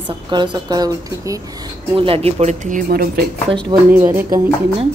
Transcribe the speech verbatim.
सकाळ सकाळ उठिकी मु लगी पड़ी मोर ब्रेकफास्ट बनइबारे कहीं ना